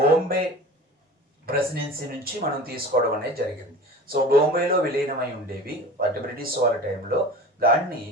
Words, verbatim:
Bombay presidency నుంచి మనం తీసుకోవడం అనేది జరిగింది. సో బాంబేలో విలీనమై ఉండేవి వాటి బ్రిటిష్ వాళ్ళ టైంలో. దాన్ని